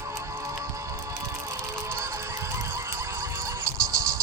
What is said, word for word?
(no speech)